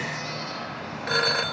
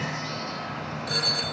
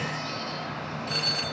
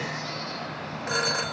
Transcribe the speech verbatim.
(no speech)